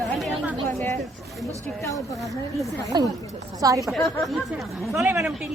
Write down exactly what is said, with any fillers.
Sorry.